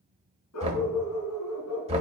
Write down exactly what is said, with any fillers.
(no speech)